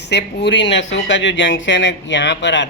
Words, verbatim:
इससे पूरी नसों का जो जंक्शन है यहाँ पर आता